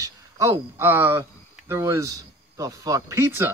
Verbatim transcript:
Oh, uh, there was, the fuck, pizza.